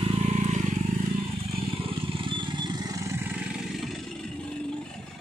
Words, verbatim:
(no speech)